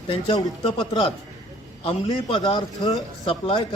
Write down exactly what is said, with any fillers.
त्यांच्या वृत्तपत्रात अंमली पदार्थ सप्लाय